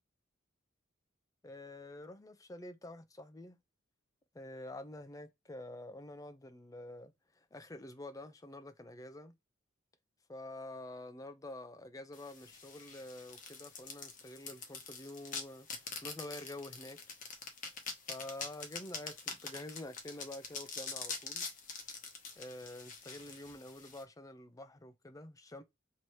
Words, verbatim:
آه، رحنا في شاليه بتاع واحد صاحبي. آه، قعدنا هناك. آه، قلنا نقعد ال- آه، آخر الأسبوع ده عشان النهاردة كان أجازة. فالنهاردة أجازة بقى من الشغل آه، وكده، فقلنا نستغل الفرصة دي ونروح نغير جو هناك. فجبنا أكل، جهزنا أكلنا بقى كده وطلعنا على طول. آه، نستغل اليوم من أوله بقى عشان البحر وكده والشمس.